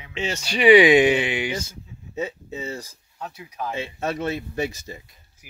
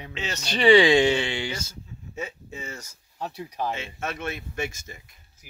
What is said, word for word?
It's jeez. It is. I'm too tired. An ugly big stick.